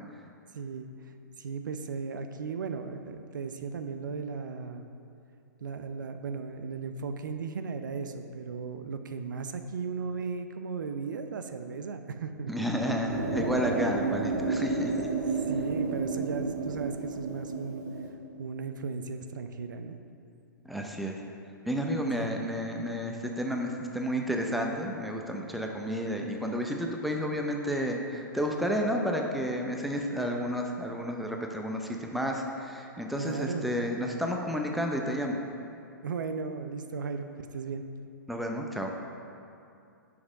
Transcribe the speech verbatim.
Sí, sí, pues eh, aquí, bueno, te decía también lo de la, la- la- bueno, en el enfoque indígena era eso, pero lo que más aquí uno ve como bebida es la cerveza. Igual acá, igualito. Sí, pero eso ya, es- tú sabes que eso es más un- una influencia extranjera, ¿no? Así es. Bien, amigo, me, Sí. me- me- este tema me está muy interesante. Me gusta mucho la comida. Y cuando visite tu país, obviamente te buscaré, ¿no? Para que me enseñes algunos, algunos, de repente, algunos sitios más. Entonces, Claro. este, nos estamos comunicando y te llamo. Bueno, listo, Jairo, que estés bien. Nos vemos. Chao.